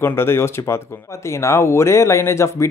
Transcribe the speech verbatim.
யோசிச்சு பார்த்துக்கோங்க. பார்த்தீங்கன்னா ஒரே லைனேஜ் ஆஃப் பீட்டா